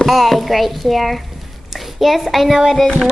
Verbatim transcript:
egg right here. Yes, I know it is